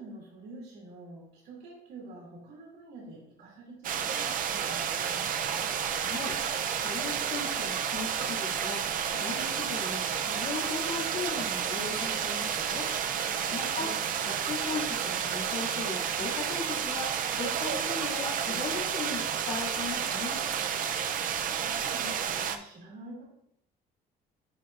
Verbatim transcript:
の素粒子の基礎研究が他の分野で活かされていることはありますか？はい。可用性との検出率は、同じ規模の可用情報通路に応用されていますよ。また、学習観察、予想処理、データ解析は、データの分野や企業実務に使われていますね。